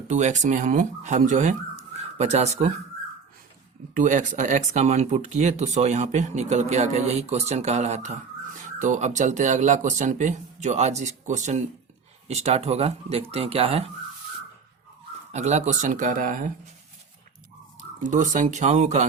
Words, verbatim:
To x में हम हम जो है पचास को टू एक्स एक्स का मान पुट किए तो सौ यहाँ पे निकल के आ गया। यही क्वेश्चन कह रहा था। तो अब चलते हैं अगला क्वेश्चन पे, जो आज इस क्वेश्चन स्टार्ट होगा। देखते हैं क्या है। अगला क्वेश्चन कह रहा है दो संख्याओं का